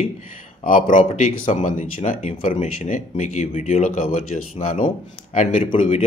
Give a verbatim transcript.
ఆ ప్రాపర్టీకి సంబంధించిన ఇన్ఫర్మేషనే మీకు ఈ వీడియోలో కవర్ చేస్తున్నాను. అండ్ మీరు ఇప్పుడు వీడియో